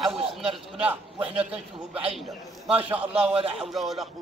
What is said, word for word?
عاوز نرزقنا واحنا كنشوفوا بعيننا. ما شاء الله ولا حول ولا قوة.